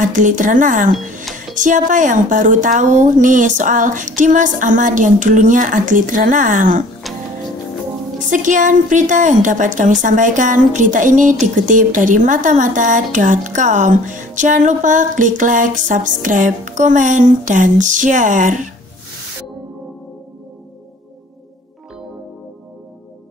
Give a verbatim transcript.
atlet renang. Siapa yang baru tahu nih soal Dimas Ahmad yang dulunya atlet renang? Sekian berita yang dapat kami sampaikan. Berita ini dikutip dari matamata dot com. Jangan lupa klik like, subscribe, komen, dan share.